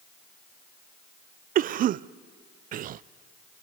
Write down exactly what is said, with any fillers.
(no speech)